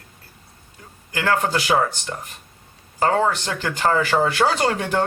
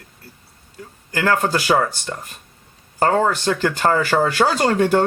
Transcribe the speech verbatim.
enough with the shard stuff. I'm already sick and tired of shards. Shards only been done